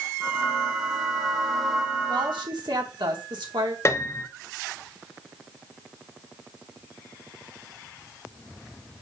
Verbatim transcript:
While she sat thus, the squire...